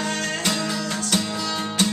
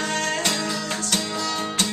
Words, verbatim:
(no speech)